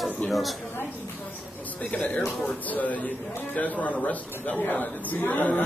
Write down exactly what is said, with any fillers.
Who knows? Speaking of airports, uh, you guys were on a restaurant. That one I did see.